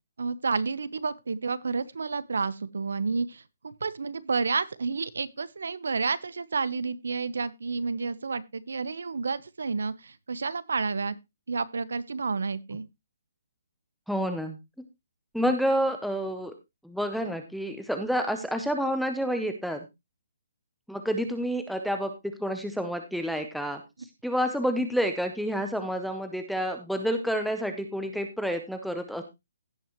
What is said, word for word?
अ, चालीरीती बघते तेव्हा खरंच मला त्रास होतो आणि खूपच म्हणजे बऱ्याच ही एकच नाही बऱ्याच अशा चालीरीती आहेत ज्या की म्हणजे असं वाटतं की अरे हे उगाचच आहे ना, कशाला पाळाव्यात? ह्या प्रकारची भावना येते. हो ना. मग अ, बघा ना, की समजा अस अशा भावना जेव्हा येतात, मग कधी तुम्ही अ, त्या बाबतीत कोणाशी संवाद केलाय का? किंवा असं बघितलंय का, की ह्या समाजामध्ये त्या बदल करण्यासाठी कोणी काही प्रयत्न करत असतं?